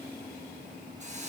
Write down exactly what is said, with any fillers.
(no speech)